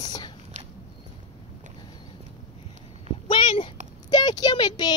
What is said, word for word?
When the humid bee